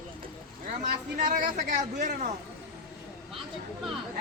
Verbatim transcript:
মাছ কিনার গেছে দুয়ের ন